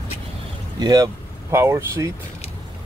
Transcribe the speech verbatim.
You have power seat.